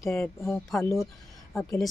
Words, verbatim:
फालूर आपके लिए